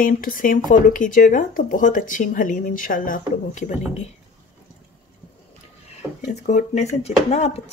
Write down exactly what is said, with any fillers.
Same to same follow कीजिएगा तो बहुत अच्छी हलीम इंशाल्लाह आप लोगों की बनेगी। इस घोटने से जितना आप